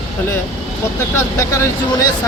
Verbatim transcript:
মানে প্রত্যেকটা বেকারের জীবনে